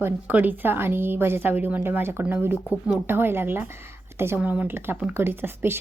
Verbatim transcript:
पण कढीचा आणि भज्याचा व्हिडिओ म्हणजे माझ्याकडनं व्हिडिओ खूप मोठा व्हायला लागला, त्याच्यामुळे म्हटलं की आपण कढीचा स्पेशल